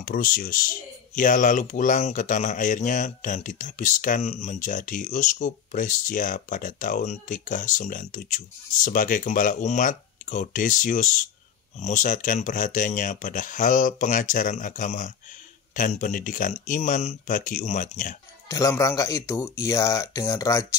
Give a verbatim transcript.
Ambrosius. Ia lalu pulang ke tanah airnya dan ditabiskan menjadi uskup Brescia pada tahun tiga ratus sembilan puluh tujuh. Sebagai gembala umat, Gaudesius memusatkan perhatiannya pada hal pengajaran agama dan pendidikan iman bagi umatnya. Dalam rangka itu, ia dengan rajin